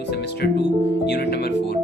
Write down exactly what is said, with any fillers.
semester two, unit number four.